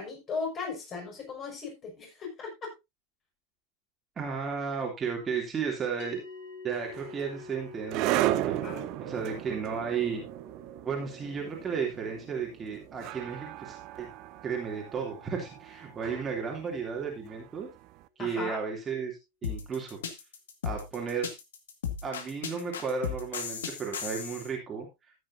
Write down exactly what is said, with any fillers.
A mí todo calza, no sé cómo decirte. Ah, ok, ok, sí, o sea, eh, ya creo que ya te estoy entendiendo un poquito. O sea, de que no hay, bueno, sí, yo creo que la diferencia de que aquí en México, pues, hay, créeme, de todo. O hay una gran variedad de alimentos que a Ajá, veces incluso a poner, a mí no me cuadra normalmente, pero sabe muy rico.